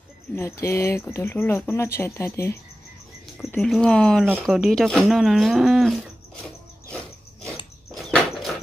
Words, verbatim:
là chị của tôi lúc là cũng nó chạy tại chị của tôi lúc là cầu đi đâu cũng nó nữa